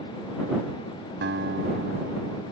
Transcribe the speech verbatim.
(no speech)